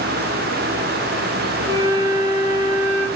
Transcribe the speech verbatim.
(no speech)